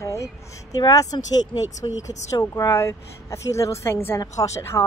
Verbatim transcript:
There are some techniques where you could still grow a few little things in a pot at home.